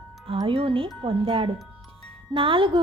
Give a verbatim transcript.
ఆయువుని పొందాడు. నాలుగు